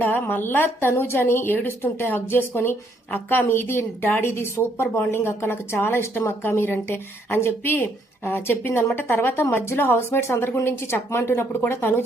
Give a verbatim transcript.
మళ్ళా తనూజని ఏడుస్తుంటే హగ్ చేసుకుని అక్క మీది డాడీది సూపర్ బాండింగ్ అక్క, నాకు చాలా ఇష్టం అక్క మీరంటే అని చెప్పి చెప్పిందనమాట. తర్వాత మధ్యలో హౌస్ మేట్స్ అందరి గురించి చెప్పమంటున్నప్పుడు కూడా తను